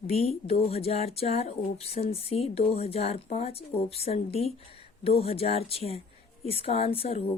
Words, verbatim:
B दो हज़ार चार, ऑप्शन सी दो हज़ार पाँच, ऑप्शन डी दो हज़ार छह। इसका आंसर होगा